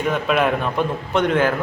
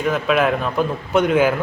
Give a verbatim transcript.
ഇരുന്നപ്പോഴായിരുന്നു. അപ്പോൾ മുപ്പത് രൂപയായിരുന്നു